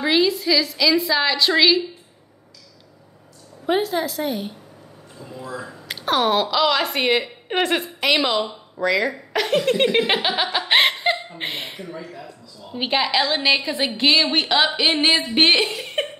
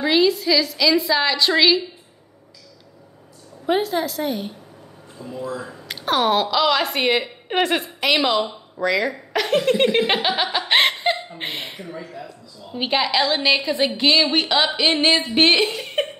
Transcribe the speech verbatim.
Breeze, his inside tree. What does that say? More. Oh, oh, I see it. This is Amo. Rare. I mean, I couldn't write that from the swamp. We got Ella Nate, because again, we up in this bitch.